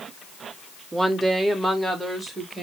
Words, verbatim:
One day, among others who came